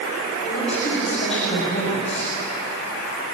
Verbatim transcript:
Let's do the special notes.